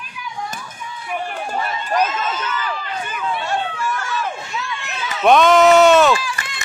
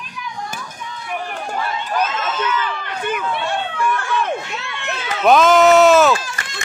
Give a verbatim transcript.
Wow!